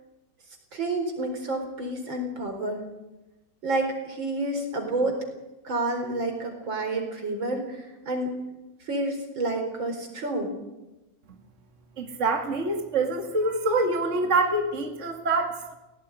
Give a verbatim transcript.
Strange mix of peace and power. Like he is a both calm like a quiet river and fierce like a storm. Exactly, his presence feels so unique that he teaches us that